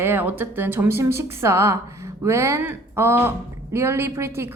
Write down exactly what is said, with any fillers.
어쨌든 점심 식사 when a really pretty